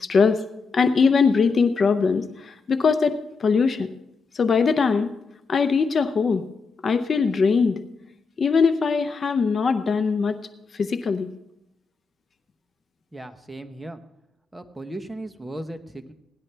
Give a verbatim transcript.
stress, and even breathing problems because that pollution. So by the time I reach a home, I feel drained, even if I have not done much physically. Yeah, same here. Uh, pollution is worse at sig-